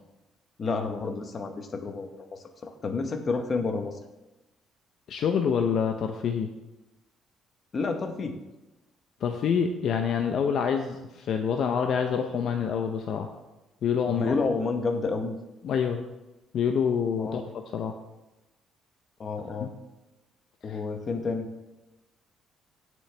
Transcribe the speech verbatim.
لا انا برضه لسه ما عنديش تجربه بره مصر بصراحه. طب نفسك تروح فين بره مصر؟ شغل ولا ترفيهي؟ لا ترفيه. ترفيه يعني يعني الأول عايز في الوطن العربي، عايز أروح عمان الأول بصراحة. بيقولوا بيقولوا عمان. عمان جامده قوي. أيوه، بيقولوا تحفة اه بصراحة. اه اه. وفين تاني؟